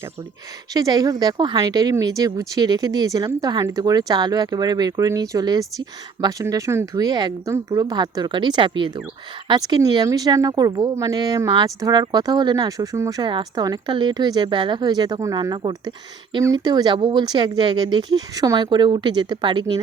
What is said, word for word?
চেষ্টা করি। সে যাই হোক, দেখো হাঁড়িটারি মেজে গুছিয়ে রেখে দিয়েছিলাম, তো হাঁড়িতে করে চালও একেবারে বের করে নিয়ে চলে এসেছি। বাসন টাসন ধুয়ে একদম পুরো ভাত তরকারি চাপিয়ে দেবো। আজকে নিরামিষ রান্না করব, মানে মাছ ধরার কথা হলে না শ্বশুরমশাই আসতে অনেকটা লেট হয়ে যায়, বেলা হয়ে যায় তখন রান্না করতে। এমনিতেও যাবো বলছি এক জায়গায়, দেখি সময় করে উঠে যেতে পারি কিনা।